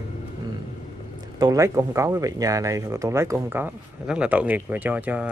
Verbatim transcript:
Toilet cũng không có quý vị, nhà này toilet cũng không có, rất là tội nghiệp cho cho